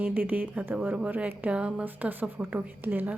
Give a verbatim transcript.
मी दीदी दादाबरोबर एक मस्त असा फोटो घेतलेला.